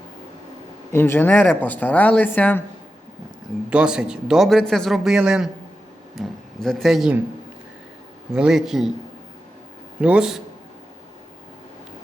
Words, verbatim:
Інженери постаралися, досить добре це зробили. За це їм великий плюс.